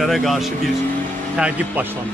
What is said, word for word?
karşı bir takip başlandı.